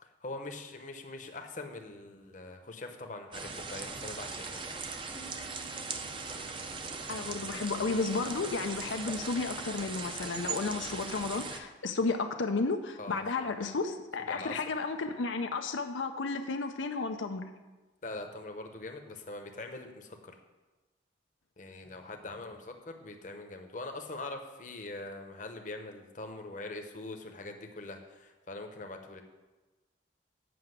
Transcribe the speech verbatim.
هو مش مش مش احسن من الخشاف طبعا، حاجه طبيعيه بتتعمل بعد كده. انا برضو بحبه قوي، بس برضو يعني بحب السوبيا اكتر منه. مثلا لو قلنا مشروبات رمضان، السوبيا اكتر منه. بعدها اه العرقسوس. لا اخر حاجه اصلا. بقى ممكن يعني اشربها كل فين وفين هو التمر. لا لا، التمر برضو جامد بس لما بيتعمل مسكر. يعني لو حد عمله مسكر بيتعمل جامد، وانا اصلا اعرف في آه، محل بيعمل تمر وعرق سوس والحاجات دي كلها، فانا ممكن ابعتهولك.